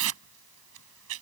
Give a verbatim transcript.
(no speech)